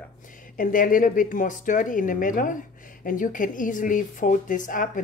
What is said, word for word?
And they're a little bit more sturdy in the middle, and you can easily fold this up.